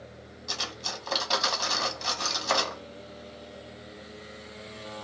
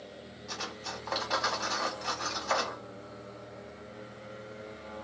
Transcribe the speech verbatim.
(no speech)